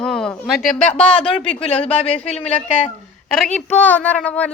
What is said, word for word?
ഓ മറ്റേ ബാധ ഒഴിപ്പിക്കൂലോ ബാബേസ് ഫിലിമിലൊക്കെ ഇറങ്ങിപ്പോ എന്ന് പറയണ പോലെ.